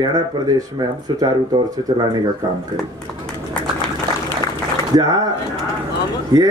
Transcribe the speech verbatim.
हरियाणा प्रदेश में हम सुचारू तौर से चलाने का काम करें। जहाँ ये